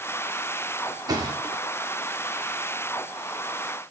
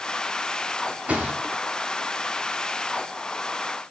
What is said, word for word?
(no speech)